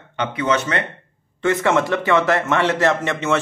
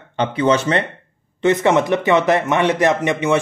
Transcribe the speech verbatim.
आपकी वॉच में। तो इसका मतलब क्या होता है, मान लेते हैं आपने अपनी वॉच